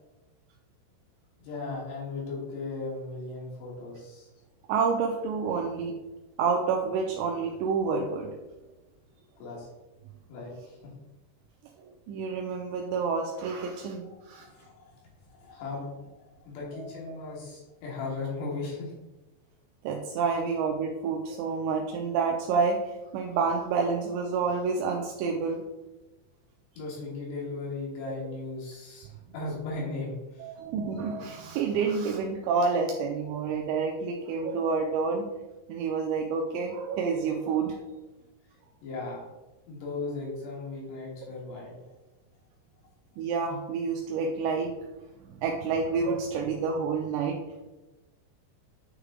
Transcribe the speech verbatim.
Yeah, and we took a million photos. Out of two only, out of which only two were good. Classic, right? You remember the hostel kitchen? How the kitchen was a horror movie. That's why we ordered food so much, and that's why my bank balance was always unstable. The Swiggy delivery guy knew us by name. He didn't even call us anymore. He directly came to our door and he was like, okay, here's your food. Yeah, those exam week nights were wild. Yeah, we used to act like act like we would study the whole night.